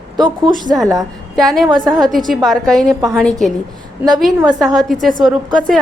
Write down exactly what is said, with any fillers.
तो खुश झाला. त्याने वसाहतीची बारकाईने पाहणी केली. नवीन वसाहतीचे स्वरूप कसे